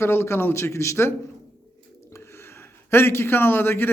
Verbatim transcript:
Karalı kanalı çekilişte. Her iki kanala da girelim.